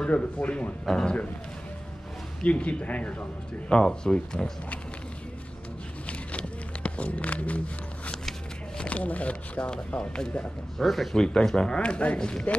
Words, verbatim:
We're good at forty-one. All right. That's good. You can keep the hangers on those too. Oh, sweet. Thanks. I don't know how to start it. Oh, okay. Perfect. Sweet. Thanks, man. All right. Thanks. Thank you.